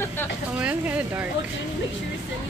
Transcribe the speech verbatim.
Oh, mine's kind of dark. Oh, Jenny, make sure you're sending